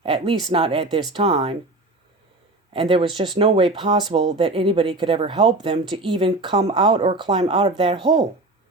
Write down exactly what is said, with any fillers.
at least not at this time. And there was just no way possible that anybody could ever help them to even come out or climb out of that hole.